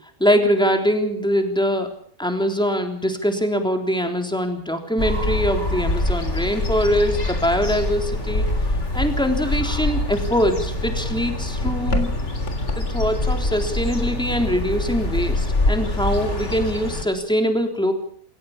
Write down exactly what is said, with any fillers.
like regarding the, the Amazon, discussing about the Amazon documentary of the Amazon rainforest, the biodiversity, and conservation efforts, which leads to the thoughts of sustainability and reducing waste, and how we can use sustainable clo-